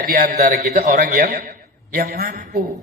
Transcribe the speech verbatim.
di antara kita orang yang yang mampu.